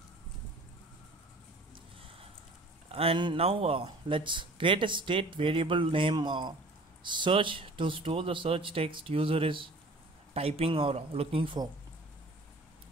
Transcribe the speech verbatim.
And now uh, let's create a state variable name uh, search to store the search text user is typing or uh, looking for.